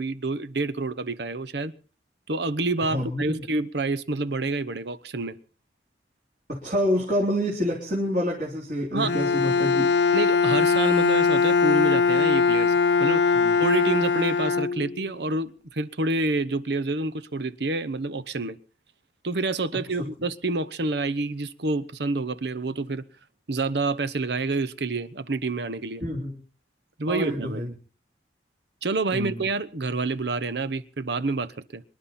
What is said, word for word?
भी दो डेढ़ करोड़ का बिका है वो शायद। तो अगली बार तो भाई हाँ। उसकी प्राइस मतलब बढ़ेगा ही बढ़ेगा ऑक्शन में। अच्छा, उसका मतलब ये सिलेक्शन वाला कैसे से हाँ क्या सीन होता है कि? नहीं तो हर साल मतलब ऐसा होता है, पूल में जाते हैं ना ये प्लेयर्स, मतलब थोड़ी टीम्स अपने पास रख लेती है और फिर थोड़े जो प्लेयर्स होते हैं उनको छोड़ देती है मतलब ऑक्शन में। तो फिर ऐसा होता है, फिर अच्छा। दस टीम ऑक्शन लगाएगी, जिसको पसंद होगा प्लेयर वो तो फिर ज्यादा पैसे लगाएगा ही उसके लिए अपनी टीम में आने के लिए। हम्म हम्म। फिर वही हाँ ये होता है तो भाई। है। चलो भाई मेरे को हम्म। यार घर वाले बुला रहे हैं ना अभी, फिर बाद में बात करते हैं।